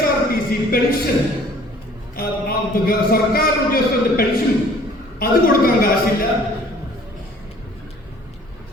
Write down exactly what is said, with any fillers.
R T C pension സർക്കാർ ഉദ്യോഗസ്ഥരുടെ pension അത് കൊടുക്കാൻ കാശില്ല.